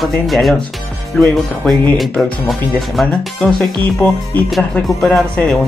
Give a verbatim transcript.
de Alonso, luego que juegue el próximo fin de semana con su equipo y tras recuperarse de un